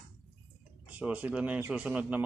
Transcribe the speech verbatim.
So sila na yung susunod na